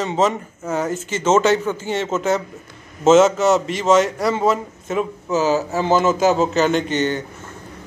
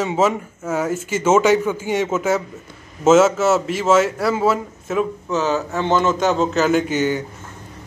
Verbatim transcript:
One इसकी दो types होती हैं। एक होता है बोया का बी वाई एम वन, सिर्फ एम वन होता है, वो कह लें कि